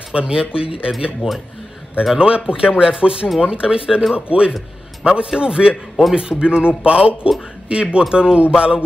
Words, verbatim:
Pra mim é, coisa, é vergonha. Tá? Não é porque a mulher fosse um homem, também seria a mesma coisa. Mas você não vê homem subindo no palco e botando o balão